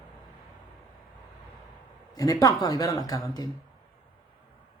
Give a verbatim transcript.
Elle n'est pas encore arrivée dans la quarantaine.